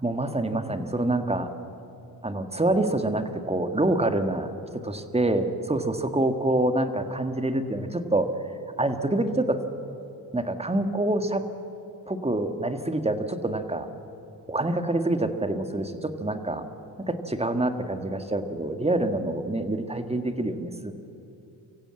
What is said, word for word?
もうまさにまさに、そのなんか、あの、ツアリストじゃなくて、こう、ローカルな人として、そうそう、そこをこう、なんか感じれるっていうのが、ちょっと、あれ、時々ちょっと、なんか観光者っぽくなりすぎちゃうと、ちょっとなんか、お金かかりすぎちゃったりもするし、ちょっとなんか、なんか違うなって感じがしちゃうけど、リアルなのをね、より体験できるようにする